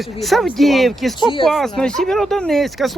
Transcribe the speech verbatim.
З Авдіївки, з Попасної, з Сєвєродонецька.